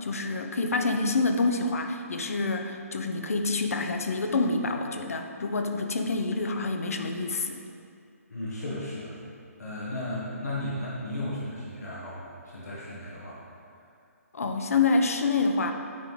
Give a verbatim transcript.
就是可以发现一些新的东西的话，也是就是你可以继续打下去的一个动力吧。我觉得，如果总是千篇一律，好像也没什么意思。嗯，是的，是的。呃，那那你呢？你有什么兴趣爱好吗？现在室内的话？哦，像在室内的话。